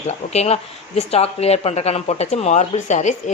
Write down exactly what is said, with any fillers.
ஓகேங்களா. இது stock clear பண்ணுறக்கான போட்டாச்சு. மார்பிள் சாரீஸ்